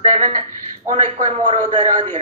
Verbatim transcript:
Deven onaj koji je morao da radi